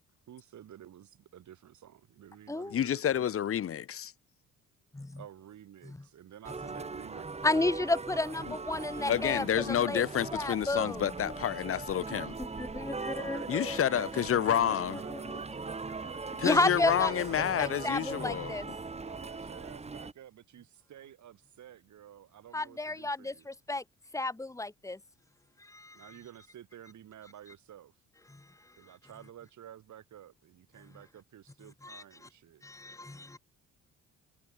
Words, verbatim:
Who said that it was a different song? Did anybody you just said it was a remix. A remix, and then I said I need you to put a number one in that. Again, there's no difference between the songs but that part, and that's Lil' Kim. You shut up, because you're wrong. Because you're wrong and mad as usual. Like this. But you stay upset, girl. I don't How dare y'all disrespect Sabu like this? Now you're gonna sit there and be mad by yourself. Because I tried to let your ass back up, and you came back up here still crying and shit.